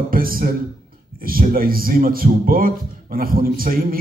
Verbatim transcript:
הפסל של העיזים הצהובות, ואנחנו נמצאים